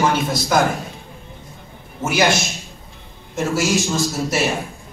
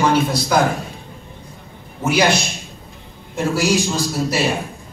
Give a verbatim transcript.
manifestare uriași, pentru că ei sunt scânteia